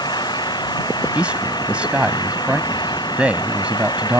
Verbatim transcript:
Eastward, the sky was brightening. Day was about to dawn.